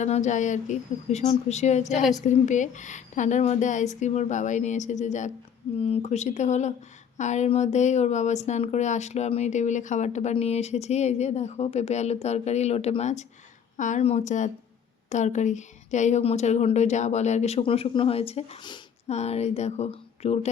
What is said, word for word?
জানো যায় আর কি। ভীষণ খুশি হয়েছে আইসক্রিম পেয়ে, ঠান্ডার মধ্যে আইসক্রিম ওর বাবাই নিয়ে এসেছে, যাক খুশি তো হলো। আর এর মধ্যেই ওর বাবা স্নান করে আসলো, আমি টেবিলে খাবার টাবার নিয়ে এসেছি। এই যে দেখো পেঁপে আলুর তরকারি, লোটে মাছ আর মোচার তরকারি, যাই হোক মোচার ঘন্ট যা বলে আর কি, শুকনো শুকনো হয়েছে। আর এই দেখো চুলটা